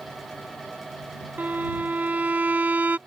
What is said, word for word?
(no speech)